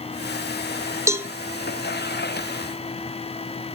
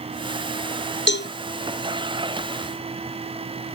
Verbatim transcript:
(no speech)